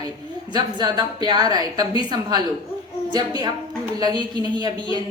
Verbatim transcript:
जब ज्यादा प्यार आए तब भी संभालो, जब भी आपको लगे कि नहीं अभी ये